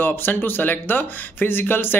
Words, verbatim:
option to select the physical set